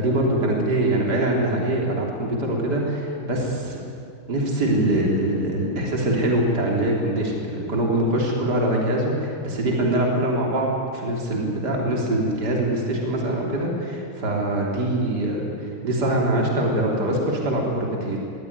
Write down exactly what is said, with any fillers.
دي برضه كانت إيه، يعني بعيدًا عن إنها إيه، ألعاب كمبيوتر وكده، بس نفس ال ال الإحساس الحلو بتاع اللي هي البلايستيشن كده، كنا بنخش كل واحد على جهازه، بس دي إحنا بنلعب كلنا مع بعض في نفس البتاع، نفس الجهاز البلايستيشن مثلًا أو كده، فدي دي الصراحة أنا عِشتها وجربتها، بس ما كنتش بالعب بكرة كتير.